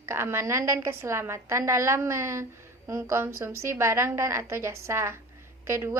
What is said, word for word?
keamanan dan keselamatan dalam mengkonsumsi barang dan atau jasa. Kedua,